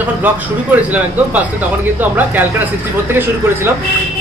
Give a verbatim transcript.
যখন ব্লগ শুরু করেছিলাম একদম ফার্স্টে তখন কিন্তু আমরা ক্যালকাটা সিক্সটি ফোর থেকে শুরু করেছিলাম।